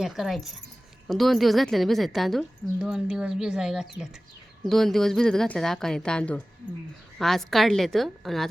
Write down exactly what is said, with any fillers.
करायच्या. दोन दिवस घातल्याने भिजायचे तांदूळ. दोन दिवस भिजाय घातल्यात. दोन दिवस भिजत घातल्यात आकाने तांदूळ. आज काढले तर आणि